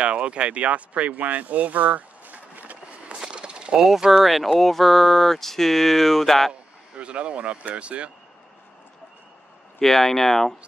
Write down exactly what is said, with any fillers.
Oh, okay, the Osprey went over, over and over to that. Oh, there was another one up there, see? Yeah, I know.